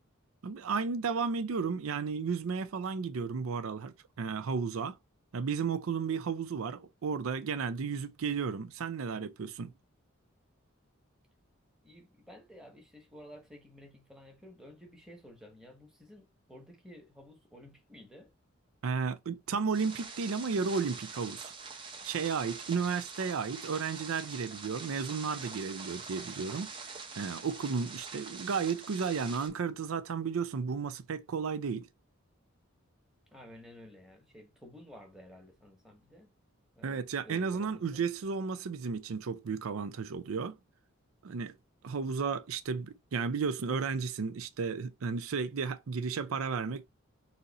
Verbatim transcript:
Abi aynı devam ediyorum. Yani yüzmeye falan gidiyorum bu aralar e, havuza. Ya bizim okulun bir havuzu var. Orada genelde yüzüp geliyorum. Sen neler yapıyorsun? İyi, ben de abi işte bu aralar trekking mrekking falan yapıyorum da önce bir şey soracağım ya. Bu sizin oradaki havuz olimpik miydi? E, Tam olimpik değil ama yarı olimpik havuz. Şeye ait, üniversiteye ait öğrenciler girebiliyor. Mezunlar da girebiliyor diye biliyorum. E, okulun işte gayet güzel yani. Ankara'da zaten biliyorsun bulması pek kolay değil. Aynen öyle ya. Şey TOB'un vardı herhalde sanırsam bir de. Ee, Evet ya en orada azından olunca. ücretsiz olması bizim için çok büyük avantaj oluyor. Hani havuza işte yani biliyorsun öğrencisin işte hani sürekli girişe para vermek